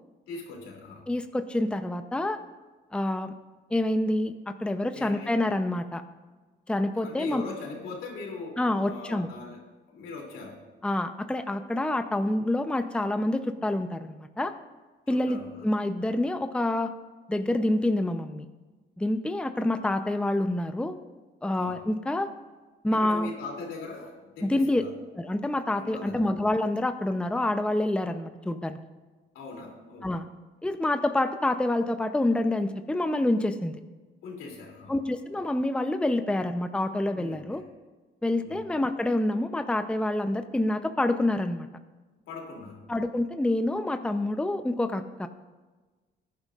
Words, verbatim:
తీసుకొచ్చారు. ఆ! తీసుకొచ్చిన తర్వాత ఆహ్, ఏమైంది అక్కడెవరో ఏమైంది? చనిపోయినారనమాట. చనిపోతే అంటే మమ్ ఎవరో చనిపోతే మీరు ఆ! ఆహ్, వచ్చాము. దాని మీరొచ్చారు. ఆ! అక్కడే అక్కడ ఆ టౌన్‌లో మాకు చాలా మంది చుట్టాలుంటారనమాట. పిల్లలి చుట్టాలున్నారు. మా ఇద్దరిని ఒక దగ్గర దింపింది మా మమ్మీ. దింపి అక్కడ మా తాతయ్య వాళ్ళున్నారు. ఆహ్, ఆ! ఇంకా మా ఇక్కడ మీ తాతయ్య దగ్గర దింపి దింపిస్తున్నారు. అంటే మా తాతయ్య అంటే చుట్టాలందరూ. మగవాళ్ళందరూ అక్కడున్నారు. ఆడవాళ్ళెళ్లారనమాట చూడ్డానికి. అవునా? ఆ! ఓకే. ఇది మాతో పాటు తాతయ్య వాళ్ళతో పాటు ఉండండి అని చెప్పి మమ్మల్ని ఉంచేసింది. ఉంచేశారు. ఆ! ఉంచేసి మా మమ్మీ వాళ్ళు వెళ్ళిపోయారనమాట. ఆటోలో వెళ్లారు. వెళ్ళిపోయారు. వెళ్తే హ్మ్. మేమక్కడే ఉన్నాము. మా తాతయ్య వాళ్ళందరూ తిన్నాక పడుకున్నారనమాట. పడుకున్నారు. పడుకుంటే నేను, మా తమ్ముడు, ఇంకొక అక్క.